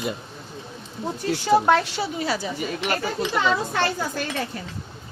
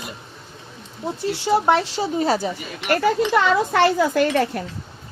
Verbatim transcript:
পঁচিশশো বাইশশো দুই হাজার। এটা কিন্তু আরো সাইজ আছে, এই দেখেন